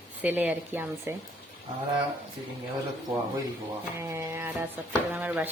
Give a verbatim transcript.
ছেলে আর কি আনছে। আর সকালে আমার বাসায়